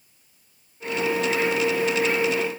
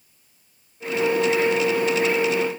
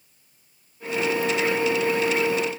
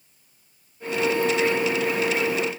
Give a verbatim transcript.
(no speech)